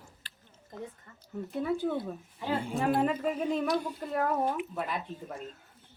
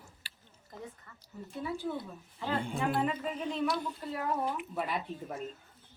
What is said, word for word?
कधीच खा ते ना चोग अरे मैं मेहनत करके नीमक बुक कर लिया हो बड़ा ठीक बड़ी